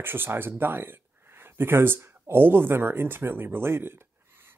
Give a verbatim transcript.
exercise and diet, because all of them are intimately related.